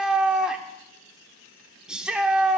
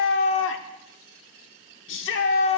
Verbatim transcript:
Shoot!